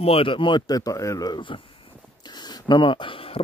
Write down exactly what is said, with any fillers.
moitteita ei löydy. Nämä